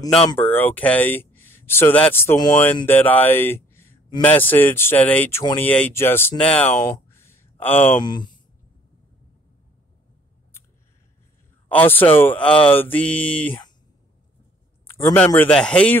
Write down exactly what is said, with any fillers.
number, okay? So that's the one that I messaged at eight twenty-eight just now. Um, also, uh, the, remember the Hay